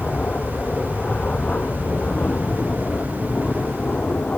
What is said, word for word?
(no speech)